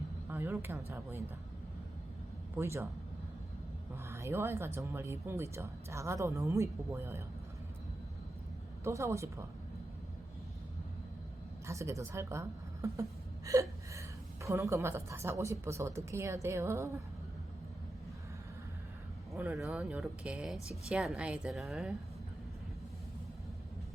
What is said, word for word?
아, 요렇게 하면 잘 보인다. 보이죠? 와, 이 아이가 정말 이쁜 거 있죠? 작아도 너무 이뻐 보여요. 또 사고 싶어. 다섯 개 더 살까? 보는 것마다 다 사고 싶어서 어떻게 해야 돼요? 오늘은 요렇게 씩씩한 아이들을